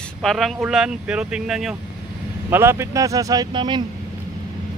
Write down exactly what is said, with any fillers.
Parang ulan pero tingnan nyo, malapit na sa site namin.